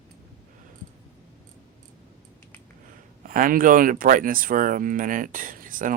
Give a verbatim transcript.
I'm going to brighten this for a minute because I don't